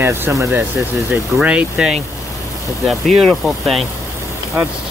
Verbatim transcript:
Have some of this. This is a great thing. It's a beautiful thing. Let's